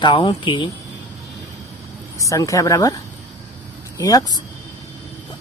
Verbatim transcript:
ताओं की संख्या बराबर एक्स